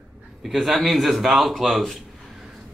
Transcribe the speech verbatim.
because that means this valve closed.